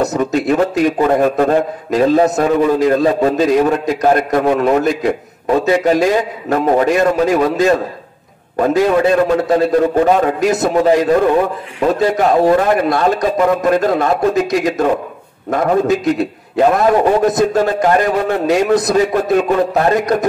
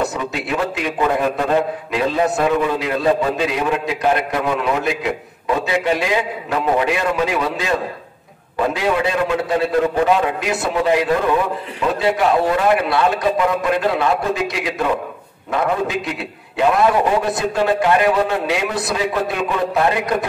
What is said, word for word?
ಸುದ್ದಿ ಇವತ್ತಿಗೆ ಕೂಡ ಹೇಳ್ತದ. ನೀವೆಲ್ಲ ಸರ್ಗಳು ನೀವೆಲ್ಲ ಬಂದಿರಿ ಏವರಟ್ಟಿ ಕಾರ್ಯಕ್ರಮವನ್ನು ನೋಡ್ಲಿಕ್ಕೆ. ಬಹುತೇಕ ಅಲ್ಲಿ ನಮ್ಮ ಒಡೆಯರ ಮನಿ ಒಂದೇ ಅದ, ಒಂದೇ ಒಡೆಯರ ಮನೆತನಿದ್ದರು ಕೂಡ ರೆಡ್ಡಿ ಸಮುದಾಯದವರು ಬಹುತೇಕ ಆ ಊರಾಗ ನಾಲ್ಕ ಪರಂಪರೆ ಇದ್ರೆ ನಾಲ್ಕು ದಿಕ್ಕಿಗಿದ್ರು. ನಾಲ್ಕು ದಿಕ್ಕಿಗೆ ಯಾವಾಗ ಹೋಗ ಸಿದ್ಧನ ಕಾರ್ಯವನ್ನು ನೇಮಿಸಬೇಕು ಅಂತ ತಿಳ್ಕೊಂಡು ತಾರೀಖ